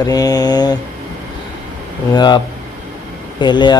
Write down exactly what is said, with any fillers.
करें आप पहले